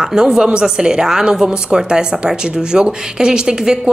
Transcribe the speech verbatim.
Não vamos acelerar, não vamos cortar essa parte do jogo, que a gente tem que ver